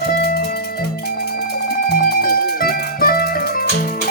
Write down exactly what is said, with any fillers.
(no speech)